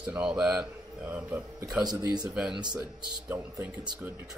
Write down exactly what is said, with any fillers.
and all that. Uh, but because of these events, I just don't think it's good to try